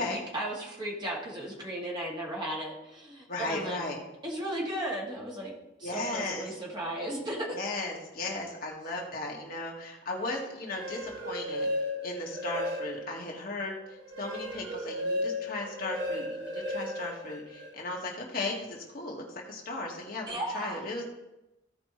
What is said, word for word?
Okay. I was freaked out because it was green and I had never had it. Right, um, right. It's really good. I was like so pleasantly Yes. surprised. Yes, yes, I love that, you know. I was, you know, disappointed in the star fruit. I had heard so many people say, "You need to try star fruit. You need to try star fruit." And I was like, "Okay, 'cause it's cool. It looks like a star. So yeah, let me try it." Yeah. But it was